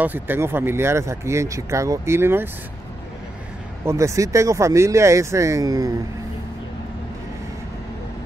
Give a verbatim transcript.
Si tengo familiares aquí en Chicago, Illinois. Donde sí tengo familia es en